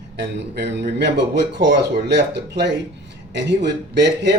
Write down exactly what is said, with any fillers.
and, and remember what cards were left to play, and he would bet heavily